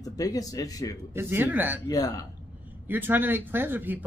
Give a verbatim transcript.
The biggest issue is the internet. Yeah. You're trying to make plans with people.